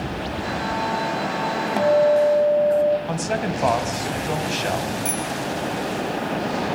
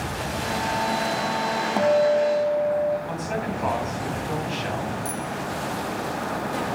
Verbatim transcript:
On second thoughts, don't shout.